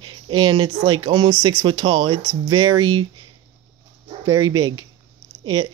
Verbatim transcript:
and it's like almost six foot tall. It's very, very big. It